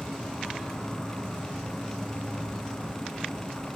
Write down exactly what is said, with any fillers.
(no speech)